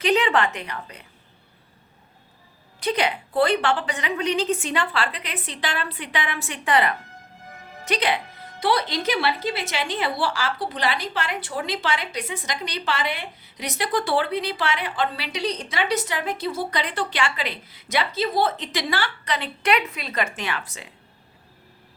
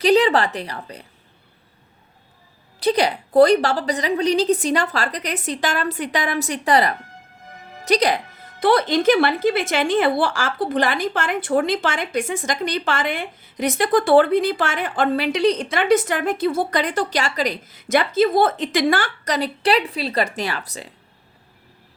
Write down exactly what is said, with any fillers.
Clear बात है यहाँ पे, ठीक है। कोई बाबा बजरंगबली नहीं कि सीना फाड़ के कहे सीताराम सीताराम सीताराम, ठीक है। तो इनके मन की बेचैनी है, वो आपको भुला नहीं पा रहे हैं, छोड़ नहीं पा रहे हैं, पेशेंस रख नहीं पा रहे हैं, रिश्ते को तोड़ भी नहीं पा रहे हैं और मेंटली इतना डिस्टर्ब है कि वो करे तो क्या करे, जबकि वो इतना कनेक्टेड फील करते हैं आपसे।